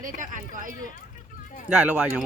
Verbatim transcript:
ได้จักอันก็อายุได้แล้ววายยัง